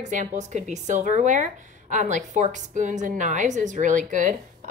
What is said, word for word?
Examples could be silverware, um, like forks, spoons, and knives is really good.